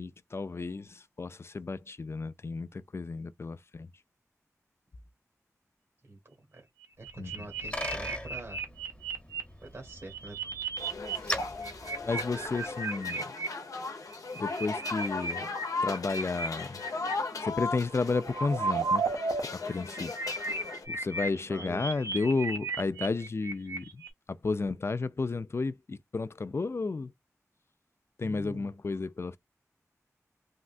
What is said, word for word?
e que talvez possa ser batida, né? Tem muita coisa ainda pela frente. Sim, pô, é, é continuar tentando pra, pra dar certo, né? Mas você, assim, depois que trabalhar... Você pretende trabalhar por quantos anos, né? A princípio. Você vai chegar, deu a idade de aposentar, já aposentou e, e pronto, acabou? Ou tem mais alguma coisa aí pela...